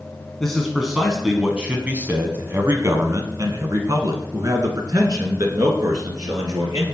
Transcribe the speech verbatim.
This is precisely what should be fed to every government and every public, who have the pretension that no person shall enjoy income